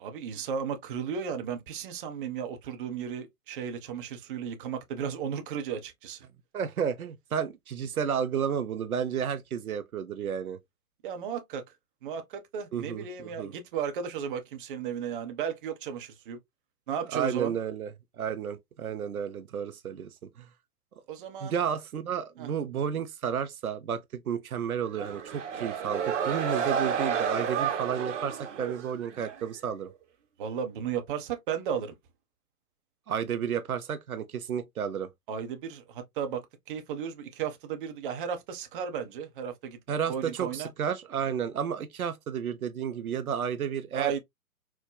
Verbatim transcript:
Abi insan ama kırılıyor yani. Ben pis insan mıyım ya? Oturduğum yeri şeyle, çamaşır suyuyla yıkamak da biraz onur kırıcı açıkçası. Sen kişisel algılama bunu. Bence herkese yapıyordur yani. Ya muhakkak. Muhakkak da Hı ne hı, bileyim hı ya. hı. Git bir arkadaş o zaman kimsenin evine yani. Belki yok çamaşır suyu. Ne yapacaksın o Aynen zaman? öyle. Aynen. Aynen öyle. Doğru söylüyorsun. O Ya zaman aslında heh, bu bowling sararsa baktık mükemmel oluyor. Hani çok keyif aldık. Bunu yılda bir değil de ayda bir falan yaparsak ben bir bowling ayakkabısı alırım. valla bunu yaparsak ben de alırım. Ayda bir yaparsak hani kesinlikle alırım. Ayda bir hatta baktık keyif alıyoruz. Bu iki haftada bir ya her hafta sıkar bence. Her hafta git Her hafta bowling çok oyna. sıkar aynen ama iki haftada bir dediğin gibi ya da ayda bir eğer Ay